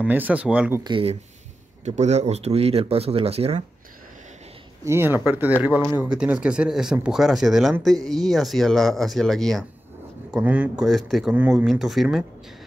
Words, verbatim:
mesas o algo que, que pueda obstruir el paso de la sierra. Y en la parte de arriba lo único que tienes que hacer es empujar hacia adelante y hacia la, hacia la guía con un, este, con un movimiento firme.